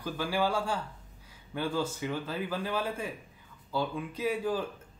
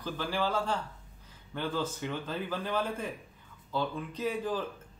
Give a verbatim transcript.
खुद बनने वाला था, मेरे दोस्त फिरोज भाई भी बनने वाले थे, और उनके जो